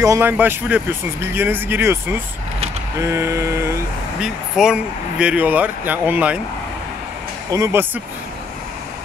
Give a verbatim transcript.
Online başvuru yapıyorsunuz, bilgilerinizi giriyorsunuz. Ee, bir form veriyorlar, yani online. Onu basıp